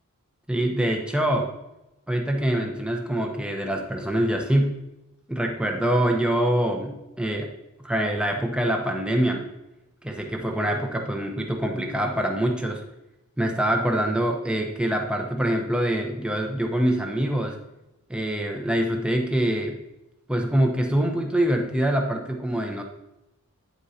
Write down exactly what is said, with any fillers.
Sí, de hecho, ahorita que mencionas como que de las personas y así, recuerdo yo eh, que la época de la pandemia, que sé que fue una época pues un poquito complicada para muchos. Me estaba acordando eh, que la parte, por ejemplo, de yo, yo con mis amigos, eh, la disfruté de que pues como que estuvo un poquito divertida la parte como de no